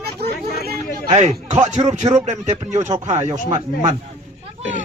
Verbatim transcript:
Hey, caught chirup chirup them tepin yo chokha yo smat man.